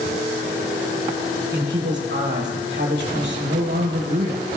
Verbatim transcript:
In people's eyes, cabbage trees no longer grew.